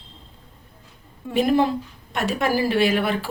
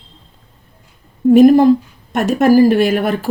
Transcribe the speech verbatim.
minimum పది పన్నెండు వేల వరకు